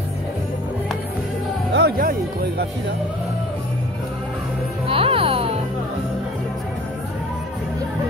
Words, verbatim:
Ah, regarde, il y a une chorégraphie là. Ah.